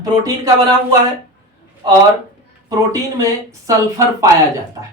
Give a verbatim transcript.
Protein का बना हुआ है और प्रोटीन में सल्फर पाया जाता है।